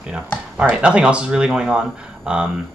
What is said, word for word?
you know. All right, nothing else is really going on. Um,